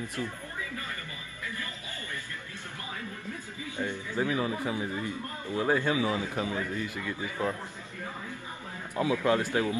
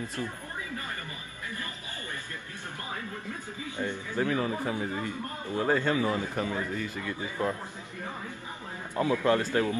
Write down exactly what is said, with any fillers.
Too. Hey, let me know in the comments if he, well, let him know in the comments that he should get this car. I'm gonna probably stay with